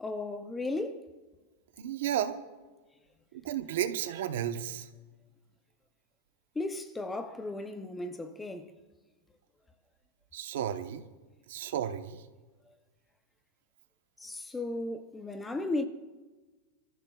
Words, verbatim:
Oh, really? Yeah, then blame someone else. Please stop ruining moments, okay? Sorry, sorry. So, when are we meeting?